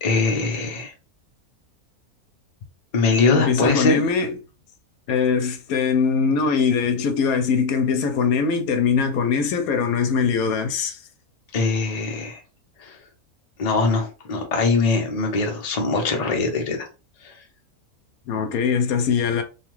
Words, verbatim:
Eh, Meliodas Empieza puede con ser. M. Este, no, y de hecho te iba a decir que empieza con M y termina con S, pero no es Meliodas. Eh, no, no, no, ahí me, me pierdo. Son muchos los reyes de Creta. Ok, esta sí ya la